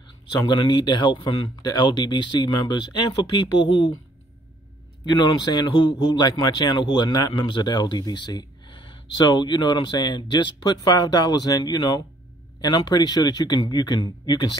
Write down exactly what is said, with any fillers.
So I'm going to need the help from the L D B C members and for people who, you know what I'm saying, who, who like my channel, who are not members of the L D B C. So, you know what I'm saying? Just put five dollars in, you know, and I'm pretty sure that you can, you can, you can